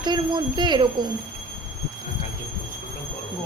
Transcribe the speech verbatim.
এর মধ্যে এরকম